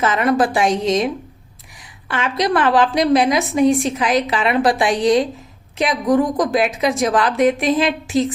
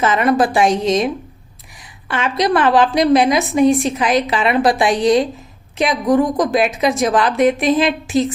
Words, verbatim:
कारण बताइए। आपके माँ बाप ने मैनर्स नहीं सिखाए, कारण बताइए। क्या गुरु को बैठकर जवाब देते हैं ठीक